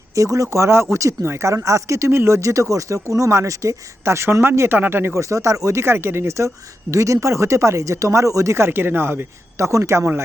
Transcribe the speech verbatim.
এগুলো করা উচিত নয়। কারণ আজকে তুমি লজ্জিত করছো কোনো মানুষকে, তার সম্মান নিয়ে টানাটানি করছো, তার অধিকার কেড়ে নিচ্ছো। দুই দিন পর হতে পারে যে তোমারও অধিকার কেড়ে নেওয়া হবে, তখন কেমন লাগে?